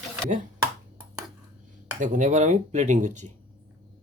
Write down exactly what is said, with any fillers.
ঠিক আছে, দেখুন এবার আমি প্লেটিং করছি।